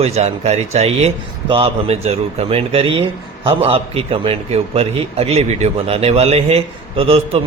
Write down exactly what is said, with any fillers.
कोई जानकारी चाहिए तो आप हमें जरूर कमेंट करिए। हम आपकी कमेंट के ऊपर ही अगली वीडियो बनाने वाले हैं। तो दोस्तों